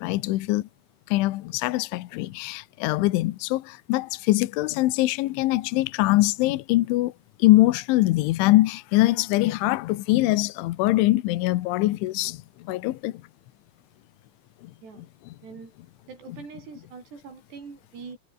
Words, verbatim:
right? So we feel kind of satisfactory uh, within. So that physical sensation can actually translate into emotional relief, and you know it's very hard to feel as uh, burdened when your body feels quite open. Yeah, and that openness is also something we